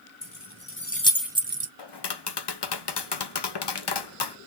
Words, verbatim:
(no speech)